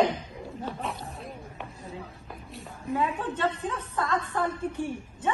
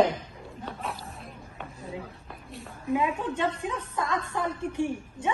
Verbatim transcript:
मैं तो जब सिर्फ सात साल की थी, जब